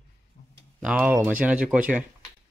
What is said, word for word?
然后我们现在就过去。